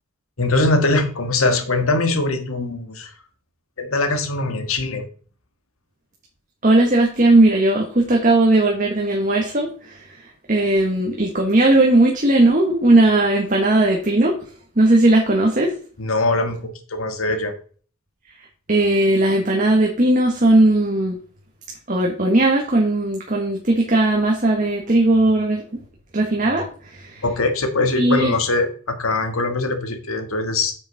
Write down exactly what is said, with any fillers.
Y entonces, Natalia, ¿cómo estás? Cuéntame sobre tus... ¿Qué tal la gastronomía en Chile? Hola Sebastián, mira, yo justo acabo de volver de mi almuerzo eh, y comí algo muy chileno, una empanada de pino, no sé si las conoces. No, háblame un poquito más de ella. Eh, las empanadas de pino son hor- horneadas con, con típica masa de trigo re- refinada Ok, se puede decir, bueno, no y sé, acá en Colombia se le puede decir que entonces es